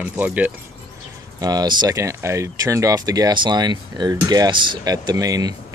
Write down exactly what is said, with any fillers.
unplugged it. Uh, second, I turned off the gas line or gas at the main